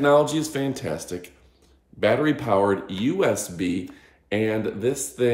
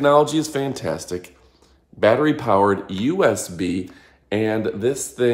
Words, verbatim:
Technology is fantastic. Battery powered U S B, and this thing